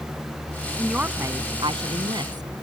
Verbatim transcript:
In your place, I should enlist.